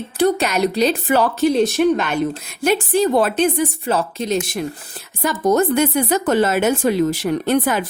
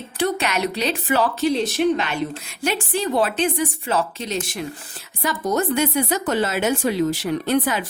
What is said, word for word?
to calculate flocculation value. Let's see what is this flocculation. Suppose this is a colloidal solution. In surface